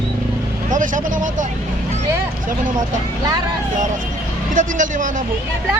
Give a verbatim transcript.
Mami, siapa nama Ata? Iya. Siapa nama Ata? Laras. Laras. Kita tinggal di mana, Bu? Di belakang.